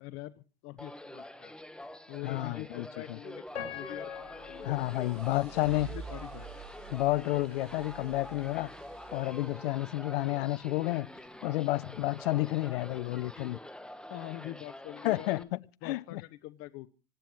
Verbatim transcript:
rap हाँ भाई बादशाह ने बहुत ट्रोल किया था कि कमबैक नहीं हो रहा, और अभी जब से हनी सिंह के गाने आने शुरू हो गए मुझे बादशाह दिख नहीं रहा है भाई, वो लिटरली